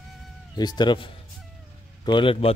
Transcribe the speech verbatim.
इस तरफ toilet bath